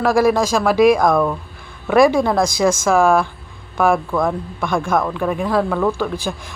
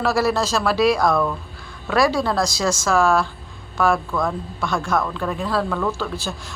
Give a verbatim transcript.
Nagali na siya madiaw. Ready na na siya sa pagkuan, pahagaon kada ginahan maluto gid siya.